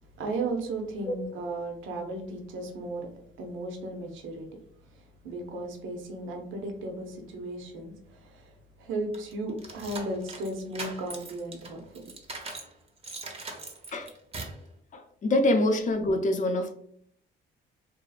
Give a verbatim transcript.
I also think uh, travel teaches more emotional maturity because facing unpredictable situations helps you handle stress more calmly and thoughtfully. That emotional growth is one of